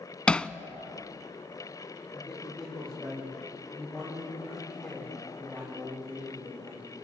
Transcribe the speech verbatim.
Perché sul tempo si va in un po' in tutti e andiamo a vedere dove vai.